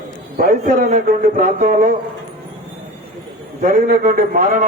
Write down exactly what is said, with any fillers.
బైసర్ అనేటువంటి ప్రాంతంలో జరిగినటువంటి మారణ